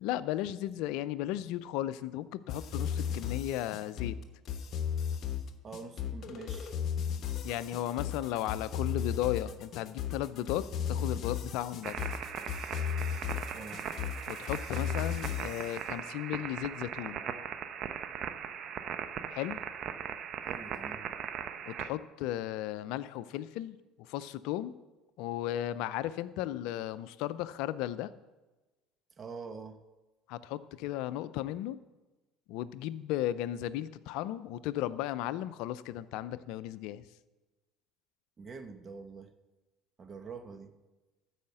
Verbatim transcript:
لأ بلاش زيت ز يعني بلاش زيوت خالص، أنت ممكن تحط نُص الكمية زيت. آه نُص كوب ماشي. يعني هو مثلًا لو على كل بيضاية أنت هتجيب تلات بيضات، تاخد البياض بتاعهم بس. وتحط مثلًا آآ خمسين مِللي زيت زيتون. حلو؟ حلو تمام. وتحط ملح وفلفل وفص توم، ومع عارف أنت المستردة الخردل ده؟ آه، آه. هتحط كده نقطة منه، وتجيب جنزبيل تطحنه وتضرب بقى يا معلم، خلاص كده أنت عندك مايونيز جاهز. جامد ده والله، هاجربها دي.